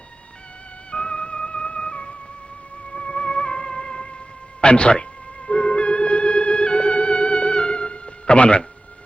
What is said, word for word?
I'm sorry. కమాన్ రండి.